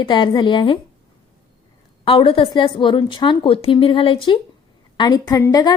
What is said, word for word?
तयार झाली आहे। आवडत असल्यास वरून छान कोथिंबीर घालायची आणि थंडगार